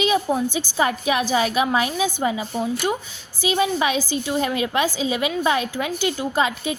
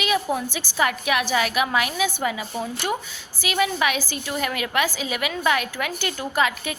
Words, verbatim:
Three upon six काट के आ जाएगा minus one upon two. C one by C to है मेरे पास इलेवन बाई ट्वेंटी टू, काट के